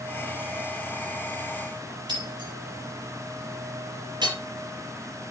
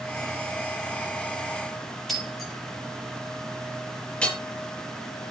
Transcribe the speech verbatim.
(no speech)